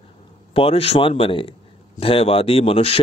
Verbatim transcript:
पौरुषवान बने, धैर्यवादी मनुष्य